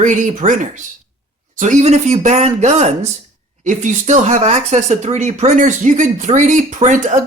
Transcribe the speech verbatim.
three D printers. So even if you ban guns, if you still have access to three D printers, you could three D print a